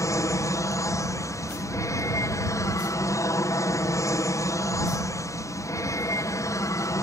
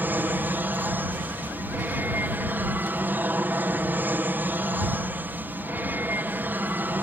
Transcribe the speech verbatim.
(no speech)